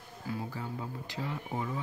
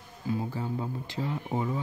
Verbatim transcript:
mugamba mutya olwa